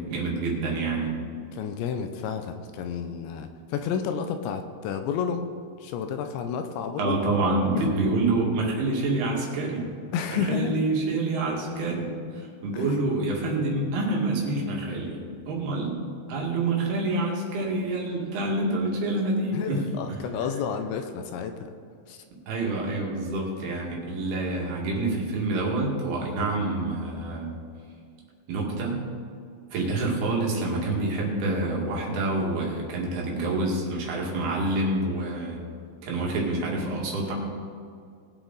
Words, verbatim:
جامد جدًا يعني. كان جامد فعلًا، كان فاكر أنت اللقطة بتاعة بولولوم، شُغلتك على المدفع آه بولولوم؟ طبعًا، كان بيقول له: "ما خلّي شيلي عسكري، خلّي شيلي عسكري." بيقول له: "يا فندم أنا ما اسميش مخالي." "أُمّال؟" قال له: "مخالي عسكري يا البتاع اللي أنت بتشيلها دي." آه، كان قصده على المخلة ساعتها. أيوه، أيوه بالضبط، يعني اللي عاجبني في الفيلم دوّة هو أي نعم نكتة في الآخر خالص لمّا كان بيحب واحدة وكانت هتتجوّز مش عارف مِعلِّم وكان واخد مش عارف أقساط